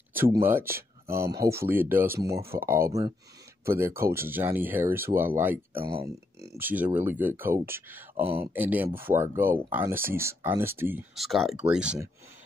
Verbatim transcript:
too much. Um, hopefully it does more for Auburn, for their coach, Johnny Harris, who I like. Um, she's a really good coach. Um, and then before I go, Honesty, Honesty Scott Grayson.